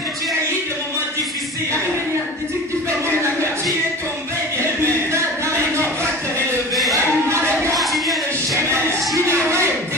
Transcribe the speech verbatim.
Tu as eu des moments difficiles. Tu es tombé bien, mais tu vas te relever. Continue le chemin.